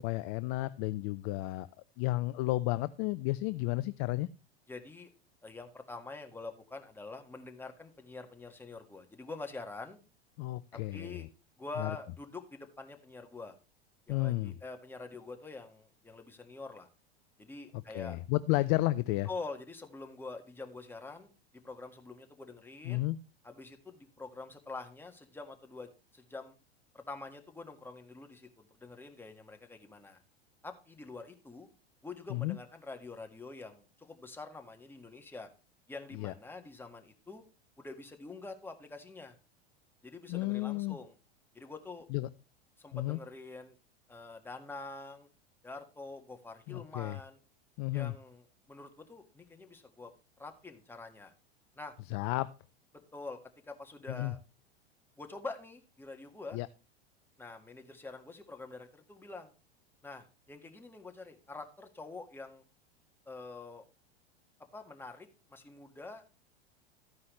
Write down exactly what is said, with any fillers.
Supaya enak dan juga yang lo banget nih biasanya gimana sih caranya? Jadi, eee, yang pertama yang gue lakukan adalah mendengarkan penyiar-penyiar senior gue. Jadi gue nggak siaran, Oke, tapi gue menarik nih. duduk di depannya penyiar gue, yang lagi Mmm, eee, penyiar radio gue tuh yang yang lebih senior lah. Jadi oke, kayak buat belajar lah gitu ya? betul, jadi sebelum gue di jam gue siaran, di program sebelumnya tuh gue dengerin, Mhm, habis itu di program setelahnya sejam atau dua sejam pertamanya tuh gue nongkrongin dulu di situ untuk dengerin gayanya mereka kayak gimana. Tapi di luar itu, gue juga mhm, mendengarkan radio-radio yang cukup besar namanya di Indonesia, yang di iya. mana di zaman itu udah bisa diunggah tuh aplikasinya. Jadi bisa dengerin Mmm, langsung. Jadi gue tuh juga sempet mhm, dengerin, eee, Danang, Darto, Gofar oke, Hilman, mhm, yang menurut gue tuh ini kayaknya bisa gue terapin caranya. Nah, zap, betul, ketika pas mhm, sudah gue coba nih di radio gue, iya, nah manajer siaran gue sih program director itu bilang, "Nah yang kayak gini nih gue cari, karakter cowok yang, eee, apa, menarik, masih muda,